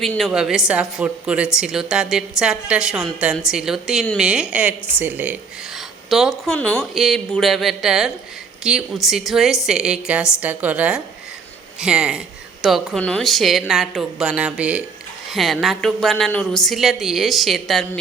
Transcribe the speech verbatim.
বিভিন্নভাবে সাপোর্ট করেছিল। তাদের চারটা সন্তান ছিল, তিন মেয়ে এক ছেলে। তখনও এই বুড়া বেটার কি উচিত হয়েছে এই কাজটা করা? হ্যাঁ, তখনও সে নাটক বানাবে। হ্যাঁ, নাটক বানানোর উছিলা দিয়ে সে তার